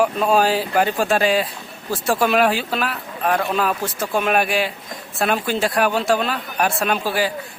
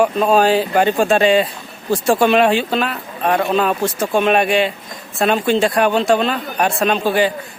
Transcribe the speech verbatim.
नॉय बारीपदा रे पुस्तक मेला हुयुग कना और ओना पुस्तक मेला गे सनाम कुछ देखा बन तबना और सनाम को गे